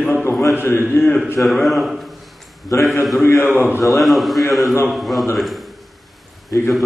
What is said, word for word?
Имат облечен един в червена дреха, другия в зелена, другия не знам каква дреха. И като